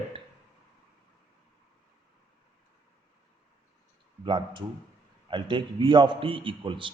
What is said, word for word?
block two, I'll take V of t equals